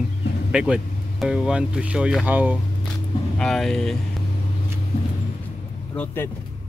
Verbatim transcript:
backward. I want to show you how I rotate